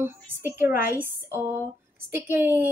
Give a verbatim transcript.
sticky rice or sticky